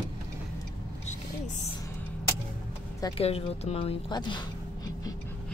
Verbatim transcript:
Acho que é isso. Será que hoje eu vou tomar um enquadro?